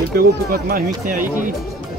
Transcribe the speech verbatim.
Ele pegou por quanto mais vinte tem aí que